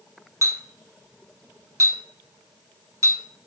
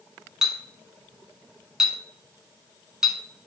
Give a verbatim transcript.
(no speech)